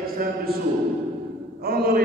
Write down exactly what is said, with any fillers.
بسوء. انظر